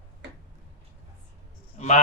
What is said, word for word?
มา